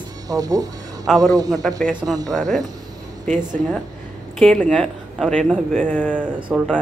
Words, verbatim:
பாபு அவர் உங்கள்கிட்ட பேசணுன்றாரு. பேசுங்க, கேளுங்க அவர் என்ன சொல்கிறார்.